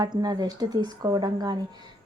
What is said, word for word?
వాటిని రెస్ట్ తీసుకోవడం కానీ